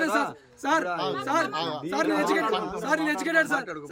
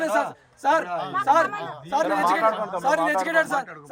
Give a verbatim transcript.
sir sir sir sir educated sir educated sir